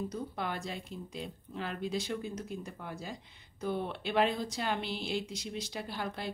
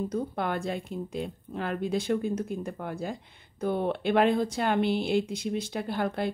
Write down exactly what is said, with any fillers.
কিন্তু পাওয়া যায় কিনতে, আর বিদেশেও কিন্তু কিনতে পাওয়া যায়। তো এবারে হচ্ছে আমি এই তিসি বীজটাকে হালকা